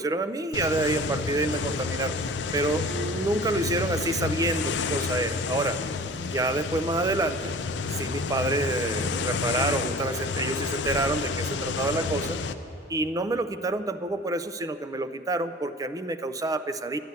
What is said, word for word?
pusieron a mí y ya de ahí a partir de ahí me contaminaron. Pero nunca lo hicieron así sabiendo qué cosa era. Ahora, ya después más adelante, sí mis padres repararon, ellos sí se enteraron de qué se trataba la cosa. Y no me lo quitaron tampoco por eso, sino que me lo quitaron porque a mí me causaba pesadillas.